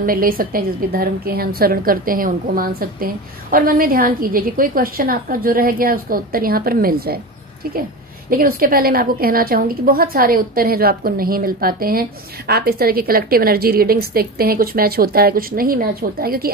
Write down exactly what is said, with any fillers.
में ले सकते हैं, जिस भी धर्म के हैं अनुसरण करते हैं उनको मान सकते हैं। और मन में ध्यान कीजिए कि कोई क्वेश्चन आपका जो रह गया उसका उत्तर यहाँ पर मिल जाए, ठीक है। लेकिन उसके पहले मैं आपको कहना चाहूंगी कि बहुत सारे उत्तर हैं जो आपको नहीं मिल पाते हैं। आप इस तरह की कलेक्टिव एनर्जी रीडिंग्स देखते हैं, कुछ मैच होता है कुछ नहीं मैच होता है, क्योंकि